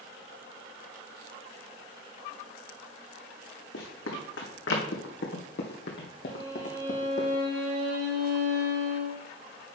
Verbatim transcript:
(no speech)